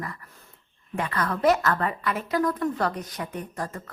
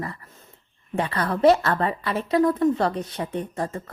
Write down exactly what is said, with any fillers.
না। দেখা হবে আবার আরেকটা নতুন ব্লগের সাথে। ততক্ষণ